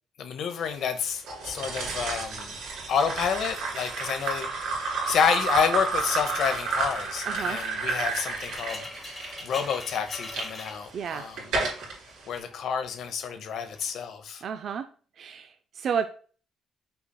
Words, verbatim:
The maneuvering that's sort of, um, autopilot, like, 'cause I know see, I I work with self-driving cars, Uh-huh. and we have something called Robotaxi coming out, Yeah. um, where the car is gonna sorta drive itself. Uh-huh. So if